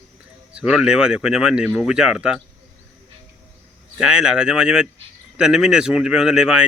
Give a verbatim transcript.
ਸੋ ਲੇਵਾ ਦੇਖੋ ਜਮਾ ਨਿੰਮੂ ਝਾੜਤਾ ਐਂ ਲੱਗਦਾ ਜਮਾ ਜਿਵੇਂ ਤਿੰਨ ਮਹੀਨੇ ਸੂਣ 'ਚ ਪਏ ਹੁੰਦੇ ਲੇਵਾ